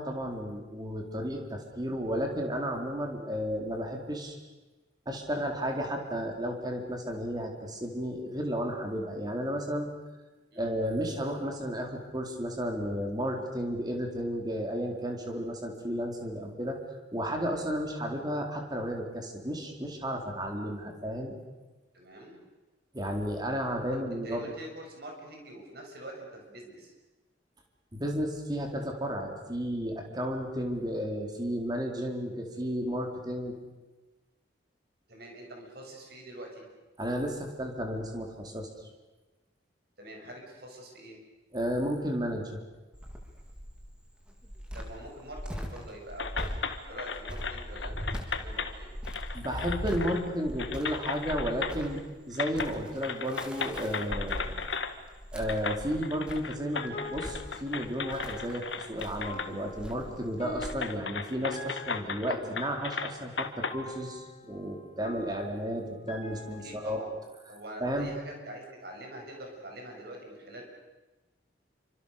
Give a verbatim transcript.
طبعًا وطريقة تفكيره، ولكن أنا عمومًا آآ ما باحبش أشتغل حاجة حتى لو كانت مثلًا هي هتكسبني غير لو أنا حاببها، يعني أنا مثلًا آآ مش هاروح مثلًا آخد كورس مثلًا marketing editing أيًا كان شغل مثلًا freelancing أو كده، وحاجة أصلًا أنا مش حاببها حتى لو هي بتكسب، مش مش هاعرف أتعلمها، فاهم؟ تمام. يعني أنا دايمًا أنت إيه قُلت نظامي لي كورس marketing وفي نفس الوقت أنت في business. business فيها كذا فرع، في accounting آآ في managing في marketing. تمام، أنت متخصص في إيه دلوقتي؟ أنا لسه في تالتة، أنا لسه ما اتخصصتش. تمام، حابب تتخصص في إيه؟ آآ ممكن managing. طب ما هو ممكن marketing برضه هيبقى أفضل، إيه رأيك في الmarketing والّا أنت مش بتحب الmarketing؟ باحب الmarketing وكل حاجة، ولكن زي ما قُلت لك برضه آآ آآ في برضه أنت زي ما بتبُص في مليون واحد زيّك في سوق العمل دلوقتي، الmarketing ده أصلًا يعني في ناس أصلًا دلوقتي معهاش أصلًا حتى courses وبتعمل إعلانات وبتعمل أكيد طبعًا، سبونسرات، هو أنت أي فاهم؟ حاجة أنت عايز تتعلمها تقدر تتعلمها دلوقتي من خلالها.